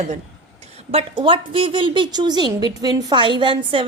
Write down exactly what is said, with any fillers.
seven. But what we will be choosing between five and seven?